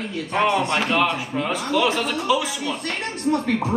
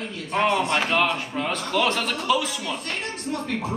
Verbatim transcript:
Oh my gosh, bro, that was close. That was a close one.